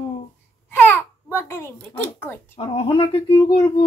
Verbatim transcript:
হ্যাঁ বকে দিবে ঠিক কইছ। আর অহনাকে কি করব?